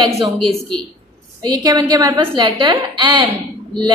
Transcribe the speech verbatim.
Legs होंगी इसकी। ये क्या बन गया हमारे पास लेटर एम।